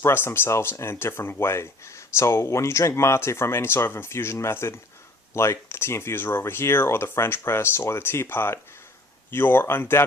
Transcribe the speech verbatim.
express themselves in a different way. So when you drink mate from any sort of infusion method, like the tea infuser over here, or the French press, or the teapot, you're undoubtedly